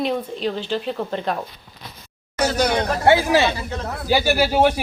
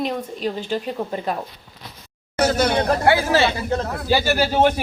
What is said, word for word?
News Yogesh डोके, कोपरगाव. काहीच नाही, ज्याच्या त्याच्या